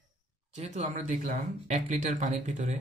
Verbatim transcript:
যেহেতু আমরা দেখলাম এক লিটার পানির ভিতরে